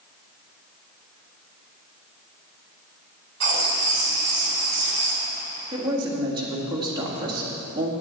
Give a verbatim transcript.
It was invented with post office. Most